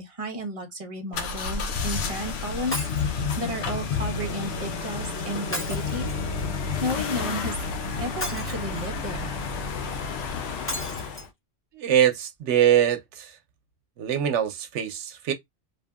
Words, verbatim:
high-end luxury marbles in grand columns that are all covered in thick dust and graffiti, knowing no one has ever actually lived there. It's that liminal space